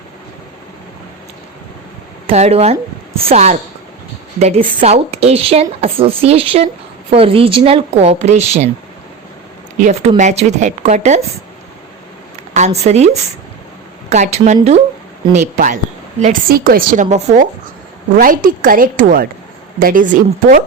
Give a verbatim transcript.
Third one, SAARC, that is South Asian Association for Regional Cooperation. You have to match with headquarters. Answer is Kathmandu, Nepal. Let's see question number four. Write the correct word, that is import